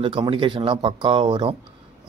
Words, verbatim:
இந்த கம்யூனிகேஷன்லாம் பக்காவாக வரும்.